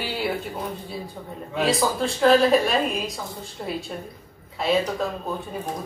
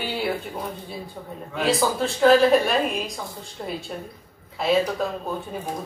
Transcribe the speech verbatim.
कौन जिन ये संतुष्ट हेले ये संतुष्ट होती खाया तो कहते बहुत